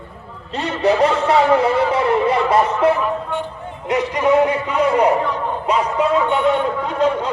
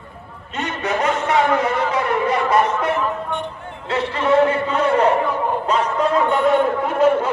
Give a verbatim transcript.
কি ব্যবস্থা আমি মনে করি বাস্তব দৃষ্টিভঙ্গি কি হবো, বাস্তবিকভাবে আমি কি বলবো।